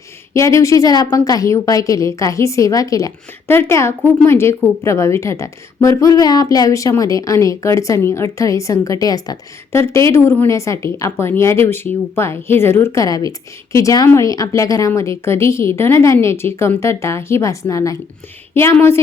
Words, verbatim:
या दिवशी जर आपण काही उपाय केले, काही सेवा केल्या तर त्या खूप म्हणजे खूप प्रभावी ठरतात. भरपूर वेळा आपल्या आयुष्यामध्ये अनेक अडचणी, अडथळे, संकटे असतात, तर ते दूर होण्यासाठी आपण या दिवशी उपाय हे जरूर करावेच, की ज्यामुळे आपल्या घरामध्ये कधीही धनधान्याची कमतरता ही भासणार नाही. या अमावस्ये